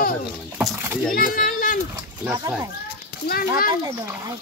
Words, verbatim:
Iya, iya. Lan lan. Lan. Lan.